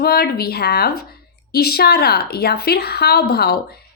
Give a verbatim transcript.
Word we have इशारा या फिर हाव भाव.